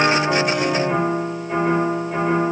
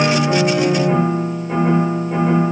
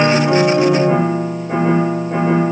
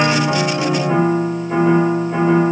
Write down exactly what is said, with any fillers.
(no speech)